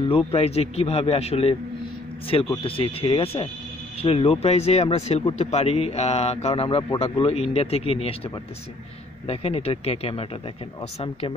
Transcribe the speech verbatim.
লো প্রাইসে কিভাবে আসলে সেল করতেছি, ঠিক আছে। আসলে লো প্রাইসে আমরা সেল করতে পারি কারণ আমরা প্রোডাক্টগুলো ইন্ডিয়া থেকে নিয়ে আসতে পারতেছি। দেখেন এটার ক্যামেরাটা দেখেন, অসাম ক্যামেরা।